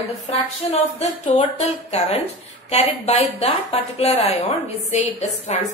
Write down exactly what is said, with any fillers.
the fraction of the total current carried by that particular ion, we say it is transmission.